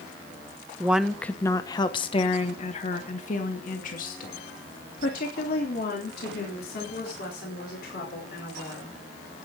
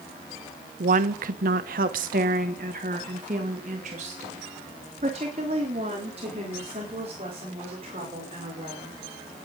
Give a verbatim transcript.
One could not help staring at her and feeling interested, particularly one to whom the simplest lesson was a trouble and a worry.